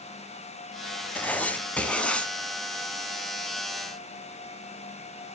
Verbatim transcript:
(no speech)